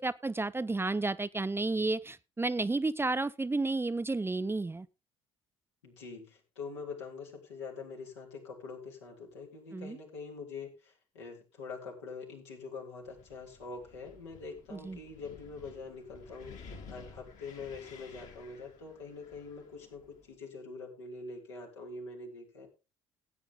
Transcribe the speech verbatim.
पे आपका ज़्यादा ध्यान जाता है कि हाँ, नहीं ये मैं नहीं भी चाह रहा हूँ फिर भी नहीं ये मुझे लेनी है। जी, तो मैं बताऊँगा सबसे ज़्यादा मेरे साथ ये कपड़ों के साथ होता है क्योंकि कहीं हुँ। न कहीं मुझे अ, थोड़ा कपड़े इन चीज़ों का बहुत अच्छा शौक है। मैं देखता हूँ जी। कि जब भी मैं बाज़ार निकलता हूँ, हर हफ़्ते में वैसे मैं जाता हूँ बाज़ार तो कहीं न कहीं मैं कुछ न कुछ चीज़ें ज़रूर अपने लिए लेके आता हूँ, ये मैंने देखा है।